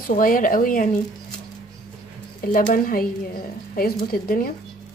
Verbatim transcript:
صغير قوي يعني اللبن هي هيظبط الدنيا.